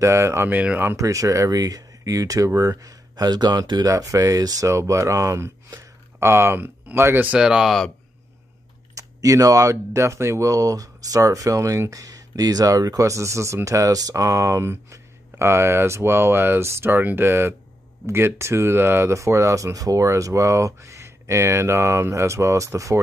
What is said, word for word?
that, I mean, I'm pretty sure every YouTuber has gone through that phase. So, but, um, um, like I said, uh, you know, I definitely will start filming these, uh, requested system tests, um, uh, as well as starting to get to the, the four thousand four as well. And, um, as well as the four